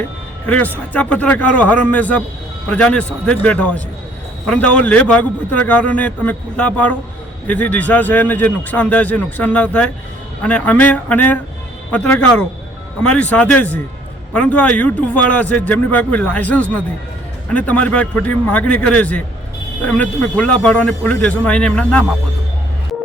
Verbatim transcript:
ખરેખર સાચા પત્રકારો હર હંમેશા પ્રજાની સાથે જ બેઠા હોય છે, પરંતુ આવો લેભાગુ પત્રકારોને તમે ખુલ્લા પાડો જેથી ડીસા શહેરને જે નુકસાન થાય છે નુકસાન ના થાય. અને અમે અને પત્રકારો તમારી સાથે જ છે, પરંતુ આ યુટ્યુબવાળા છે જેમની પાસે કોઈ લાયસન્સ નથી અને તમારી પાસે ખોટી માગણી કરે છે તો એમને તમે ખુલ્લા પાડો અને પોલીસ સ્ટેશનમાં આવીને એમના નામ આપો.